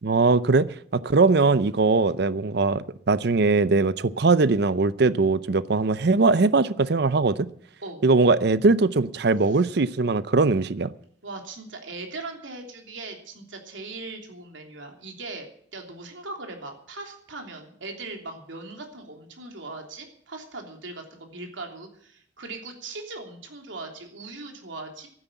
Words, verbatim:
아, 그래? 아, 그러면 이거 내가 뭔가 나중에 내 뭐 조카들이나 올 때도 좀 몇 번 한번 해봐, 해봐 줄까 생각을 하거든? 어. 이거 뭔가 애들도 좀 잘 먹을 수 있을 만한 그런 음식이야? 와, 진짜 애들한테 해주기에 진짜 제일 좋은 메뉴야. 이게, 야, 너 생각을 해봐. 파스타면, 애들 막 면 같은 거 엄청 좋아하지? 파스타 누들 같은 거, 밀가루. 그리고 치즈 엄청 좋아하지? 우유 좋아하지?